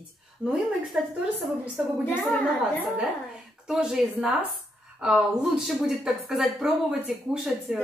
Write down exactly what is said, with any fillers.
Ну и мы, кстати, тоже с тобой, с тобой будем да, соревноваться, да. да? Кто же из нас а, лучше будет, так сказать, пробовать и кушать